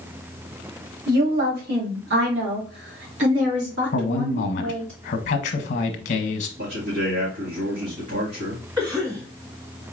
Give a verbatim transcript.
You love him, I know, and there is but For one, one moment, way to... her petrified gaze... Much of the day after George's departure,